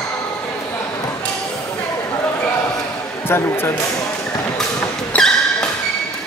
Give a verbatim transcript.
在录真。